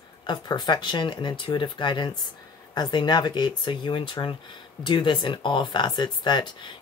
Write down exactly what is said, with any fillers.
of perfection and intuitive guidance as they navigate, so you in turn do this in all facets, that